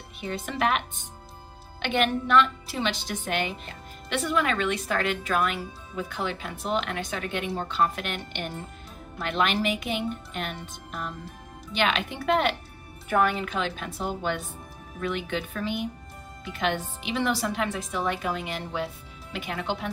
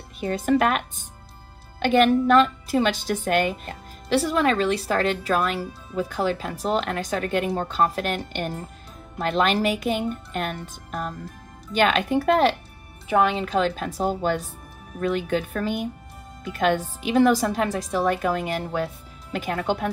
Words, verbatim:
here are some bats. Again, not too much to say. Yeah. This is when I really started drawing with colored pencil, and I started getting more confident in my line making. And um, yeah, I think that drawing in colored pencil was really good for me, because even though sometimes I still like going in with mechanical pencil,